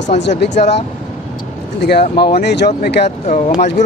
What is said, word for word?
بگذره دیگه موانع ایجاد میکرد و مجبور